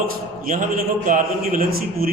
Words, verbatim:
यहाँ पे देखो कार्बन की वैलेंसी पूरी